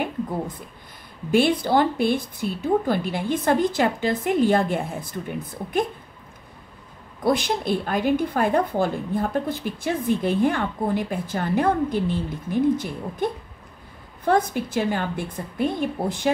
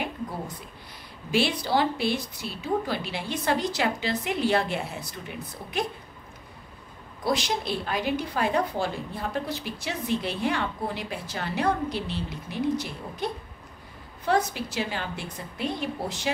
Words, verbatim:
गो से, based on page three to twenty nine. ये सभी चैप्टर से लिया गया है students. Okay, question A, identify the following. यहाँ पर कुछ पिक्चर्स दी गई हैं, आपको उन्हें पहचानना है और उनके नेम लिखने नीचे। ओके, फर्स्ट पिक्चर में आप देख सकते हैं ये पोस्चर